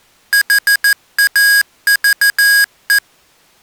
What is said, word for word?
(no speech)